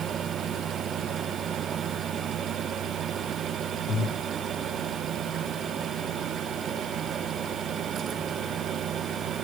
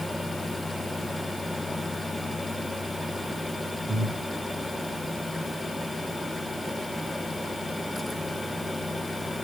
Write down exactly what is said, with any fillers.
(no speech)